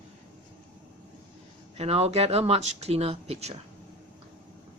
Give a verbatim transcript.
and I'll get a much cleaner picture.